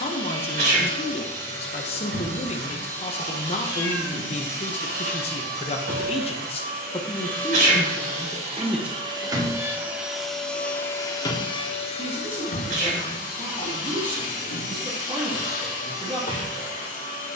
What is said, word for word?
Caramelizing a material mix by simple milling makes possible not only the increased efficiency of productive agents, but the increased control of enmity. The ability to determine how useful is the final step in production.